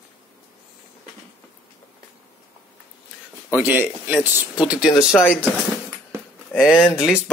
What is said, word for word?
Okay, let's put it in the side and list